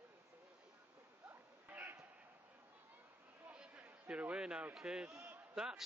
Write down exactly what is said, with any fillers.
You're away now, kid. That's